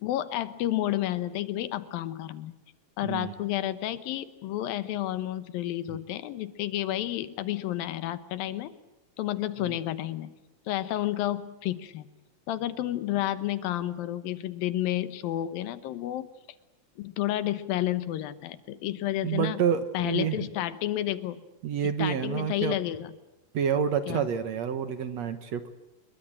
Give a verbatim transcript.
वो active mode में आ जाता है कि भाई अब काम करना है। और रात को क्या रहता है कि वो ऐसे हॉर्मोन्स रिलीज होते हैं जिससे कि भाई अभी सोना है, रात का टाइम है तो मतलब सोने का टाइम है। तो ऐसा उनका फिक्स है। तो अगर तुम रात में काम करोगे फिर दिन में सोओगे ना, तो वो थोड़ा डिसबैलेंस हो जाता है। तो इस वजह से ना, बट पहले ये तो स्टार्टिंग में देखो, ये भी है स्टार्टिंग में ना सही क्या, लगेगा। पे आउट क्या? अच्छा दे रहे हैं यार वो, लेकिन नाइट शिफ्ट